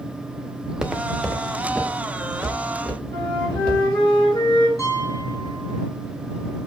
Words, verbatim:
(no speech)